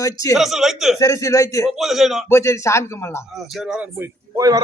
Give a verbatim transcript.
வச்சு சிரசில் வைத்து பூஜை செய்யணும். பூஜை சாமி கும்பிடலாம்.